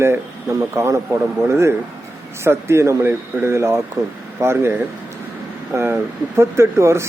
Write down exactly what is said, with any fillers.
நம்ம காணப்படும் பொழுது சத்தியம் நம்மளை விடுதலை ஆக்கும். பாருங்க, முப்பத்தெட்டு வருஷம்